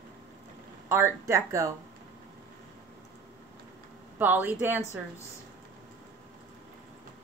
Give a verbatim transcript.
Art Deco, Bali Dancers,